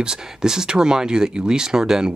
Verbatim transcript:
This is to remind you that Ulysse Nardin